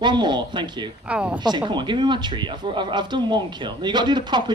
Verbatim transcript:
One more, thank you. Oh. She's saying, come on, give me my treat. I've, I've, I've done one kill. Now you've got to do the proper